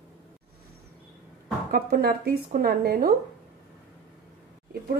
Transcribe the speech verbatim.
కప్పున్నర తీసుకున్నాను నేను. ఇప్పుడు